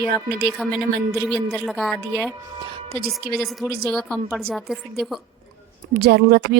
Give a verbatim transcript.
ये आपने देखा मैंने मंदिर भी अंदर लगा दिया है, तो जिसकी वजह से थोड़ी जगह कम पड़ जाती है, फिर देखो ज़रूरत भी